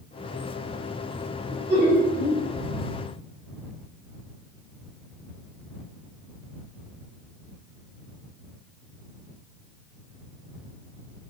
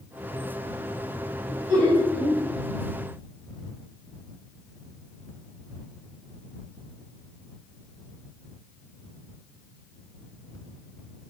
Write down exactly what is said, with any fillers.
(no speech)